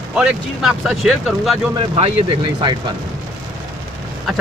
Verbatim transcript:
और एक चीज़ मैं आपके साथ शेयर करूंगा, जो मेरे भाई ये देख लें साइड पर,